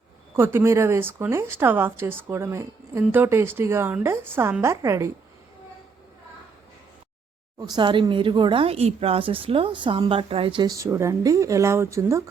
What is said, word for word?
కొత్తిమీర వేసుకొని stove off చేసుకోవడమే. ఎంతో టేస్టీగా ఉండే సాంబార్ రెడీ. ఒకసారి మీరు కూడా ఈ ప్రాసెస్లో సాంబార్ ట్రై చేసి చూడండి, ఎలా వచ్చిందో